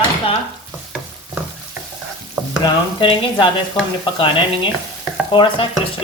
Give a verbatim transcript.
सा ब्राउन करेंगे, ज़्यादा इसको हमने पकाना नहीं है, थोड़ा सा क्रिस्टल